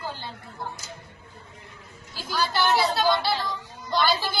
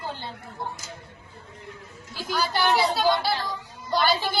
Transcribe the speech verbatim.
అంటున్నా